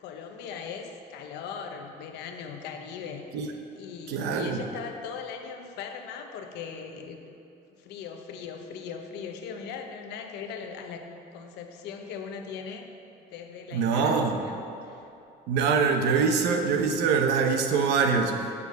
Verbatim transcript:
Colombia es calor, verano, Caribe. Cl- Y, y ella Claro. estaba todo el año enferma porque frío, frío, frío, frío. Yo digo, mirá, no, nada que ver a, lo- a la concepción que uno tiene desde la ignorancia. No, no, no, yo he visto, yo he visto, de verdad, he visto varios.